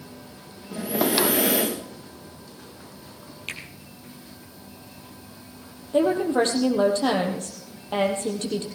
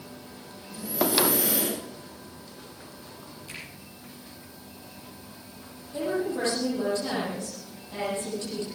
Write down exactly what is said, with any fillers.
They were conversing in low tones and seemed to be